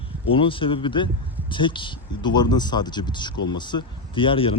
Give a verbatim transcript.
Onun sebebi de tek duvarının sadece bitişik olması. Diğer yarın